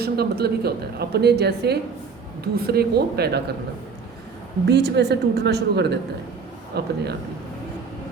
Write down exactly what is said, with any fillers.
का मतलब ही क्या होता है, अपने जैसे दूसरे को पैदा करना। बीच में से टूटना शुरू कर देता है अपने आप ही।